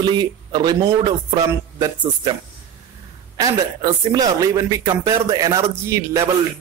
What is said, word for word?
removed from that system. And uh, similarly, when we compare the energy level